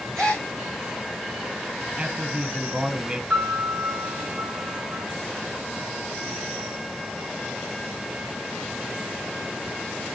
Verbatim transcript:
After he's been gone a week.